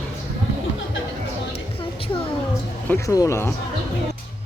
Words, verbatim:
เขาโชว์เขาโชว์เหรอ